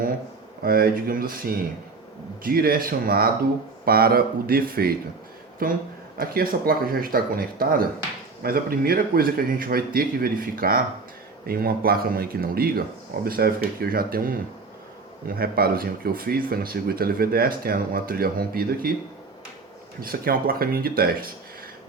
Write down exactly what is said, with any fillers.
é, digamos assim, direcionado para o defeito. Então, aqui essa placa já está conectada, mas a primeira coisa que a gente vai ter que verificar em uma placa-mãe que não liga, observe que aqui eu já tenho um, um reparozinho que eu fiz, foi no circuito L V D S, tem uma trilha rompida aqui. Isso aqui é uma placa minha de testes.